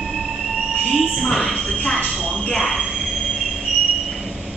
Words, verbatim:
Please mind the platform gap.